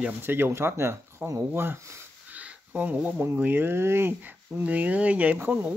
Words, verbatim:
Giờ mình sẽ vô shot nha. Khó ngủ quá. Khó ngủ quá mọi người ơi. Mọi người ơi, giờ em khó ngủ.